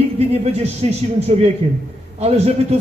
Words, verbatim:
Nigdy nie będziesz szczęśliwym człowiekiem, ale żeby to